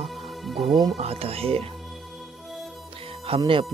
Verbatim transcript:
घूम आता है। हमने अपने